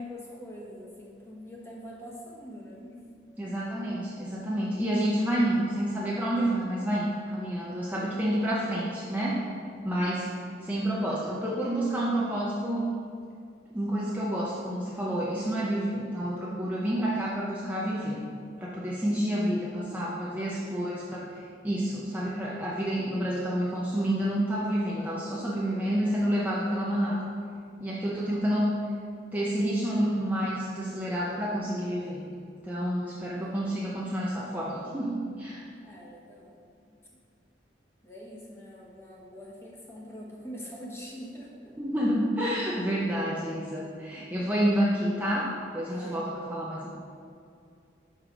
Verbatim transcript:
As coisas, assim, e o tempo vai passando, né? Exatamente, exatamente. E a gente vai indo, sem saber pra onde vai, mas vai indo, caminhando. Sabe que tem que ir pra frente, né? Mas sem propósito. Eu procuro buscar um propósito em coisas que eu gosto, como você falou. Isso não é viver. Então eu procuro, eu vim pra cá pra buscar viver, pra poder sentir a vida, passar, pra ver as flores, pra isso, sabe? Pra... A vida no Brasil tava me consumindo, eu não tava vivendo, tava só sobrevivendo e sendo levado pela manada. E aqui eu tô tentando ter esse ritmo muito mais desacelerado pra conseguir viver. Então, espero que eu consiga continuar dessa forma. É, é isso, né? Uma boa reflexão para começar o dia. Verdade, Isa. Eu vou indo aqui, tá? Depois a gente volta para falar mais um pouco.